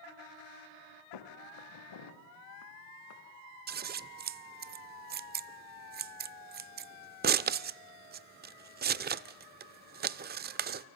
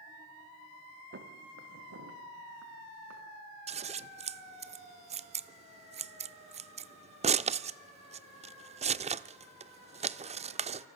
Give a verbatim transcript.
(no speech)